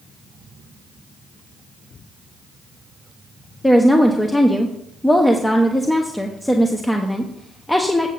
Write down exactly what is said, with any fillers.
"There is no one to attend you. Will has gone with his master," said Missus Condiment, as she met